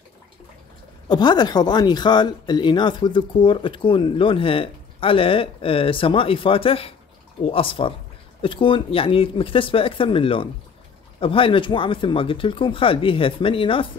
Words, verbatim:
بهذا الحوض اني خال الاناث والذكور تكون لونها على سمائي فاتح واصفر، تكون يعني مكتسبه اكثر من لون. بهاي المجموعه مثل ما قلت لكم خال بيها ثمان اناث